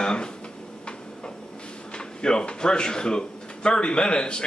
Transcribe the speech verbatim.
You know, pressure cook thirty minutes.